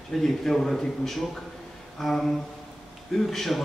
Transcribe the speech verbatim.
és egyéb teoretikusok, ám ők sem